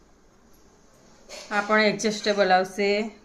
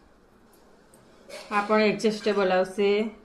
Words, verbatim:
આ પણ એડજસ્ટેબલ આવશે.